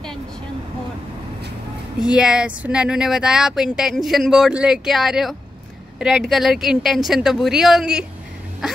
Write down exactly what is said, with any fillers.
Intention board. Yes, Nainu ने बताया आप इंटेंशन बोर्ड लेके आ रहे हो। रेड कलर की इंटेंशन तो बुरी होंगी।